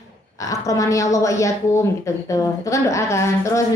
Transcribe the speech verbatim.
akramani Allah wa iyyakum gitu-gitu. Itu kan doa kan. Terus